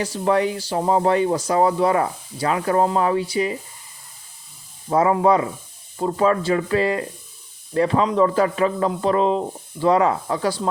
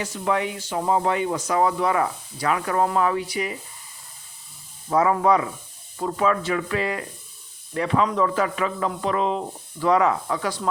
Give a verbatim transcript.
રમેશભાઈ સોમાભાઈ વસાવા દ્વારા જાણ કરવામાં આવી છે। વારંવાર પૂરપાટ ઝડપે બેફામ દોડતા ટ્રક ડમ્પરો દ્વારા અકસ્માત